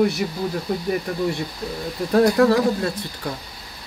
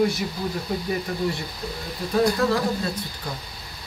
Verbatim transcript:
Дождик будет, хоть где-то дождик. Это, это надо, блядь, цветка.